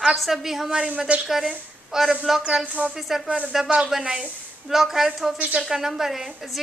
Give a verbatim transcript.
आप सब भी हमारी मदद करें और ब्लॉक हेल्थ ऑफिसर पर दबाव बनाएं। ब्लॉक हेल्थ ऑफिसर का नंबर है